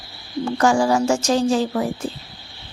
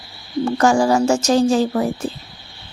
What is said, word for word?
Colour అంతా change అయిపోయింది.